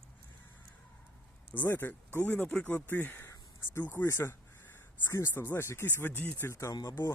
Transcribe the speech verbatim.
Знаєте, коли, наприклад, ти спілкуєшся з кимось там, знаєш, якийсь водитель там, або